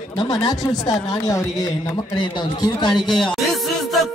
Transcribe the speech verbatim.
ನಮ್ಮ natural star Nani ಅವರಿಗೆ ನಮ್ಮ ಕಡೆಯಿಂದ ಒಂದು ಕಿರುಕಾಣಿಕೆ.